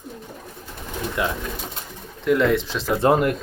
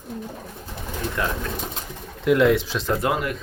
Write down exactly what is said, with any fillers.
I tak, tyle jest przesadzonych.